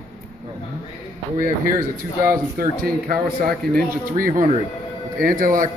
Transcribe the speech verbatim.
What we have here is a two thousand thirteen Kawasaki Ninja three hundred with anti-lock